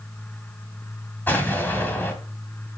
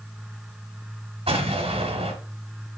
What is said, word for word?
(no speech)